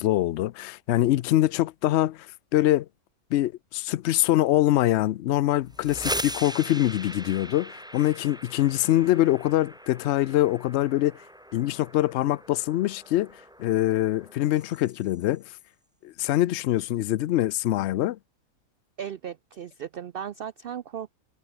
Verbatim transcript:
oldu. Yani ilkinde çok daha böyle bir sürpriz sonu olmayan normal klasik bir korku filmi gibi gidiyordu. Ama ikin- ikincisinde böyle o kadar detaylı, o kadar böyle ilginç noktalara parmak basılmış ki e, film beni çok etkiledi. Sen ne düşünüyorsun? İzledin mi Smile'ı? Elbette izledim. Ben zaten korku